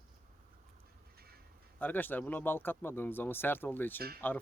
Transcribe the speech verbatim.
Arkadaşlar buna bal katmadığınız zaman sert olduğu için arı